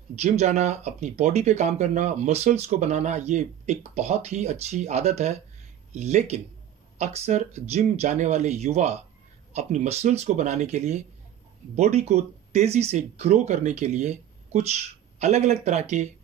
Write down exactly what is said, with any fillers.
Gym जाना, अपनी body पे काम करना, मसल्स को बनाना, ये एक बहुत ही अच्छी आदत है। लेकिन अक्सर जिम जाने वाले युवा अपनी मसल्स को बनाने के लिए, बॉडी को तेज़ी से ग्रो करने के लिए कुछ अलग अलग तरह के